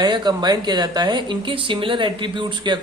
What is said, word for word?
combine किया जाता है इनके सिमिलर एट्रीब्यूट्स के